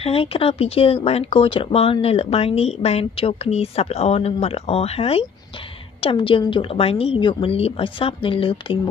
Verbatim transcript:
ហើយក្រោយពីយើងបានកូរច្របល់នៅល្បាយនេះបានចូលគ្នាសព្វល្អនិងម៉ត់ល្អហើយចាំយើងយកល្បាយនេះយកមកលាបឲ្យសព្វនៅលើផ្ទៃមុខ